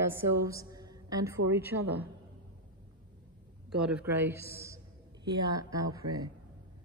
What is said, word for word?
ourselves and for each other. God of grace, hear our prayer.